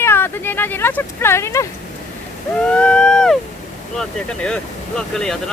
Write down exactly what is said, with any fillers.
à tự nhiên là gì nó sắp lên đi nè lo tiền cái nữa lo cái này ở